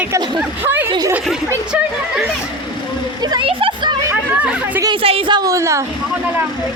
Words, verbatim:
Teka lang. Hoy! Picture na! Isa-isa, sorry! Sige, isa-isa muna. Ako na lang.